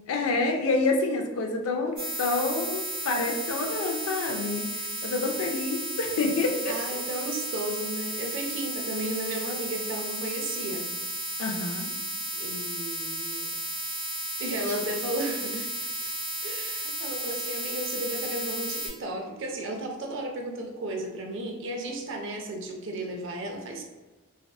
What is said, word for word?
É, e aí assim, as coisas estão tão, parece que estão andando, sabe? Eu tô tão feliz. Ah, então é gostoso, né? Eu fui quinta também, eu levei uma amiga que ela não conhecia. Aham. E, e ela até falou. Ela falou assim, amiga, você devia estar gravando no TikTok. Porque assim, ela tava toda hora perguntando coisa pra mim. E a gente tá nessa de eu querer levar ela faz